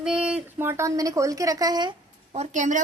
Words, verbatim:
smart on मैंने खोल के रखा है और कैमरा